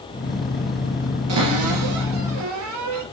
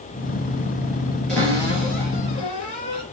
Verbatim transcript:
(no speech)